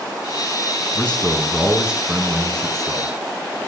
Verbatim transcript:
Bristol is always friendliness itself.